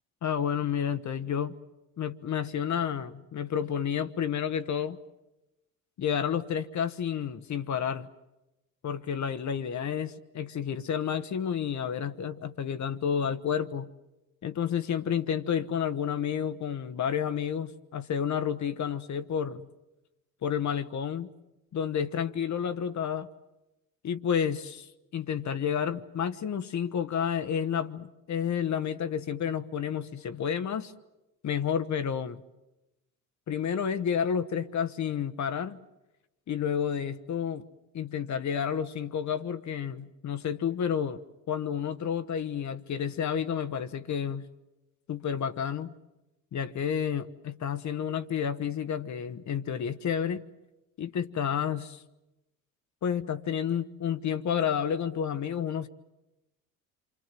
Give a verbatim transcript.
Ah, bueno, mira, entonces yo me, me hacía una, me proponía primero que todo llegar a los tres K sin, sin parar, porque la, la idea es exigirse al máximo y a ver hasta, hasta qué tanto da el cuerpo. Entonces siempre intento ir con algún amigo, con varios amigos, hacer una rutica, no sé, por, por el malecón, donde es tranquilo la trotada, y pues intentar llegar máximo cinco K es la, es la meta que siempre nos ponemos. Si se puede más, mejor, pero primero es llegar a los tres K sin parar y luego de esto intentar llegar a los cinco K porque no sé tú, pero cuando uno trota y adquiere ese hábito me parece que es súper bacano, ya que estás haciendo una actividad física que en teoría es chévere y te estás, pues estás teniendo un un tiempo agradable con tus amigos, unos